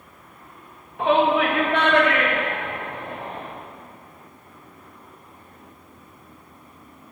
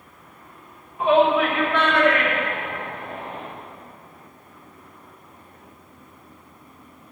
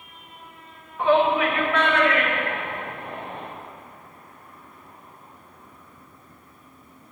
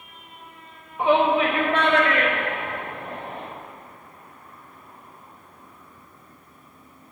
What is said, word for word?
Only humanity